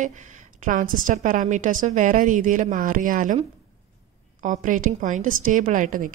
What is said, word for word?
Transistor parameters വേറെ രീതിയിൽ മാറിയാലും ഓപ്പറേറ്റിംഗ് പോയിന്റ് സ്റ്റേബിൾ ആയിട്ട് നിൽക്കും.